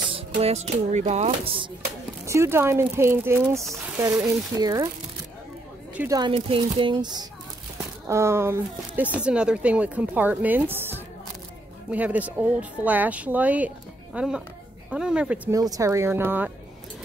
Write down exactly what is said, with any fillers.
box, glass jewelry box. Two diamond paintings that are in here. Two diamond paintings. Um, this is another thing with compartments. We have this old flashlight. I don't know. I don't remember if it's military or not.